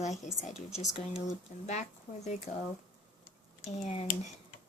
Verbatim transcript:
Like I said, you're just going to loop them back where they go, and